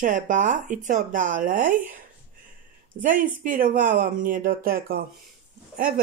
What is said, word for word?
trzeba i co dalej. Zainspirowała mnie do tego Ewa